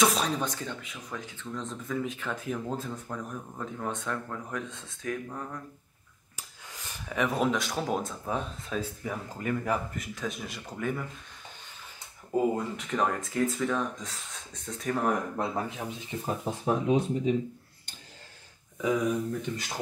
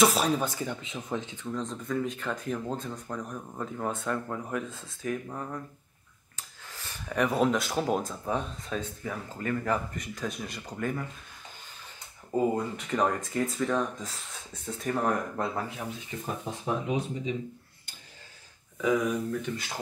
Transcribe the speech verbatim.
So Freunde, was geht ab? Ich hoffe, euch geht's gut. Also befinde mich gerade hier im Wohnzimmer. Freunde, heute wollte ich mal was sagen. Freunde, heute ist das Thema, äh, warum der Strom bei uns ab war. Das heißt, wir haben Probleme gehabt, ein bisschen technische Probleme. Und genau, jetzt geht's wieder. Das ist das Thema, weil manche haben sich gefragt, was war los mit dem, äh, mit dem Strom.